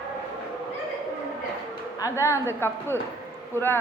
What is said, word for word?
அதான் அந்த கப்பு புறா